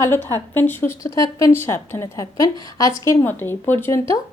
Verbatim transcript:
ভালো থাকবেন, সুস্থ থাকবেন, সাবধানে থাকবেন। আজকের মতো এই পর্যন্ত।